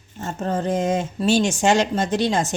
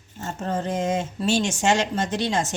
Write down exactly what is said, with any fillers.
அப்புறம் ஒரு மீன் சேலட் மாதிரி நான்